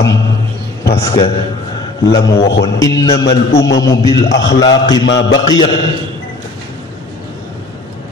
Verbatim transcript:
parce que la mu waxoon innama al umamu bil axlaaqi ma baqiyat